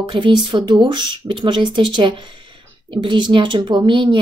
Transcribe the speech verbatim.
krewieństwo dusz, być może jesteście bliźniaczym płomieniem,